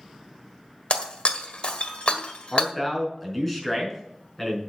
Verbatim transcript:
Art thou a new strength and a